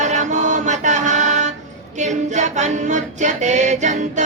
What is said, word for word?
परमो मतः किं जपन्मुच्यते जन्तु